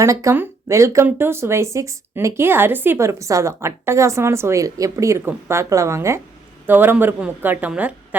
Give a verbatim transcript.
வணக்கம், welcome to சுவை six. இன்றைக்கி அரிசி பருப்பு சாதம் அட்டகாசமான சுவையில் எப்படி இருக்கும் பார்க்கலாம் வாங்க. துவரம் பருப்பு முக்கால் டம்ளர்,